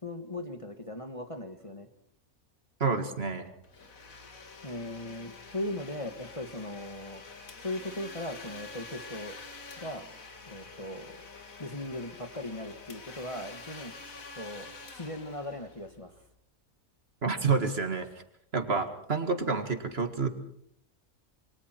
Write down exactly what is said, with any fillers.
その文字見ただけじゃ何も分かんないですよね。そうですね。えー、というのでやっぱりそのそういうところからそのやっぱりテストが、えー、とリスニングばっかりになるっていうことは十分こう自然の流れな気がします。まあそうですよね。やっぱ単語とかも結構共通